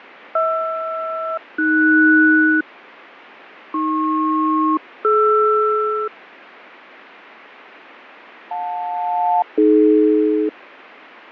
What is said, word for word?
(no speech)